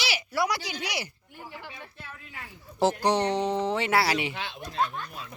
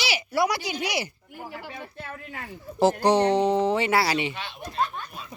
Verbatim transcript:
ลงมากินพี่โอ้โก้ยนั่งอันนี้